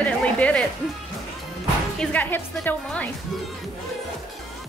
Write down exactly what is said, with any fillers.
Definitely did it. He's got hips that don't lie.